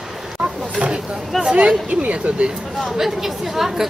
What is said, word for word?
Сын и методы. В этом есть